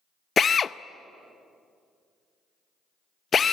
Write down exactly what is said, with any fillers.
(no speech)